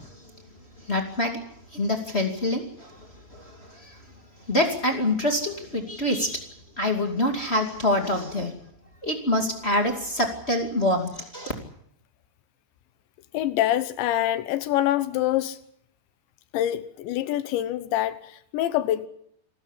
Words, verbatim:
nutmeg in the filling. That's an interesting twist. I would not have thought of that. It must add a subtle warmth. It does, and it's one of those li- little things that make a big